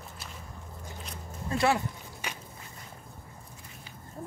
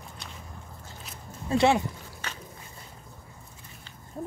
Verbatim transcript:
And Jonathan.